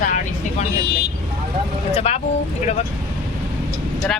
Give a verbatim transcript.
अडीचने पण घेतलंय. अच्छा बाबू इकडे बघ जरा